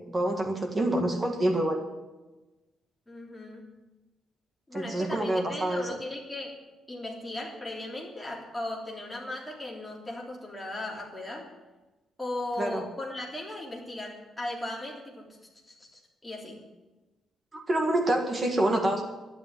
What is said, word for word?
pregunta mucho tiempo, no sé cuánto tiempo igual. Bueno, es que Entonces como que también me pasaba depende, uno eso. tiene que investigar previamente a, o tener una mata que no estés acostumbrada a cuidar. O Claro. cuando la tengas, investigar adecuadamente, tipo, y así. Pero un cactus, yo dije, bueno, está,